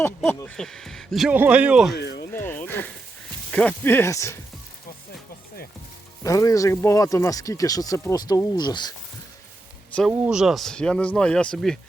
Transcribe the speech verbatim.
Йо-моє! Капець! Рижик багато наскільки, що це просто ужас. Це ужас. Я не знаю, я собі